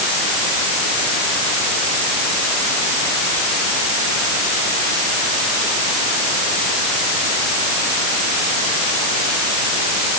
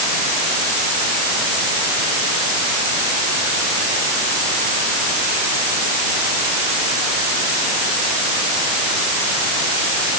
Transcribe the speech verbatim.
(no speech)